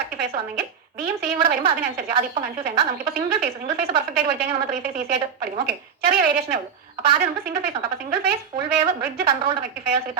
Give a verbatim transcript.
Rectifiers വന്നെങ്കിൽ ബിയും സിയും കൂടെ വരുമ്പോൾ അതിനനുസരിച്ച് അതിപ്പോൾ കൺഫ്യൂസ് ചെയ്യണ്ട. നമുക്കിപ്പോൾ single phase single phase perfect ആയിട്ട് പഠിച്ചാൽ നമ്മൾ ത്രീ ഫേസ് ഈസി ആയിട്ട് പഠിക്കും. ഓക്കെ, ചെറിയ വേരിയേഷനേ ഉള്ളൂ. അപ്പോൾ ആദ്യം നമുക്ക് സിംഗിൾ ഫേസ് നോക്കാം. അപ്പോൾ single phase full wave bridge controlled rectifiers വിത്ത്